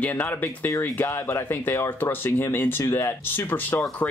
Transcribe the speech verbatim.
Again, not a big theory guy, but I think they are thrusting him into that superstar crazy